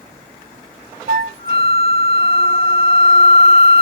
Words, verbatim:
(no speech)